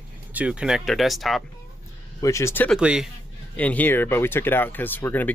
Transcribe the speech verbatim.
to connect our desktop, which is typically in here, but we took it out because we're going to be